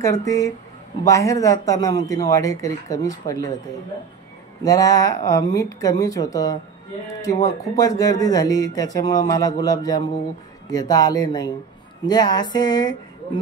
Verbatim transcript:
करते बाहेर जाताना म्हणते वाढेकरी कमीच पडले होते, जरा मीठ कमीच होतं किंवा खूपच गर्दी झाली त्याच्यामुळं मला गुलाबजामू घेता आले नाही. म्हणजे असे